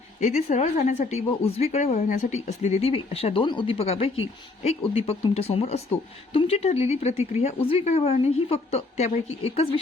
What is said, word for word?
येथे सरळ जाण्यासाठी व उजवीकडे वळण्यासाठी असलेले दिवे अशा दोन उद्दीपकापैकी एक उद्दीपक तुमच्या समोर असतो. तुमची ठरलेली प्रतिक्रिया उजवीकडे वळणे ही फक्त त्यापैकी एकच